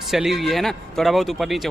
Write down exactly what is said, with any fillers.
चली हुई है ना, थोड़ा बहुत ऊपर नीचे